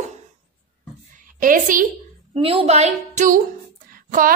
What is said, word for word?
A C mu by two cos